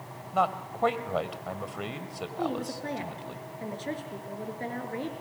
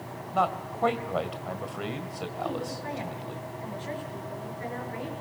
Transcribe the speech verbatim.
Not quite right, I'm afraid, said Alice timidly. And the church people, they've been outraged.